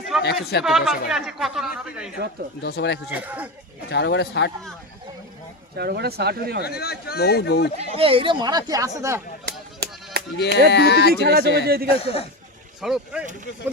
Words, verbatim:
একশো ছিয়াত্তর দশ ওভার একশো ছিয়াত্তর চার ওভারে ষাট চার ওভারে ষাট বহুত বহুত মারা কি আসে দা